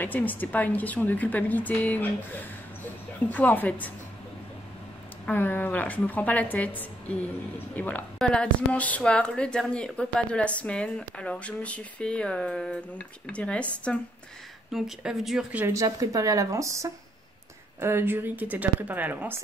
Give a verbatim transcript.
Mais c'était pas une question de culpabilité ou, ou quoi en fait. Euh, voilà, je me prends pas la tête et, et voilà. Voilà, dimanche soir, le dernier repas de la semaine. Alors je me suis fait euh, donc des restes. Donc œufs durs que j'avais déjà préparé à l'avance. Euh, du riz qui était déjà préparé à l'avance.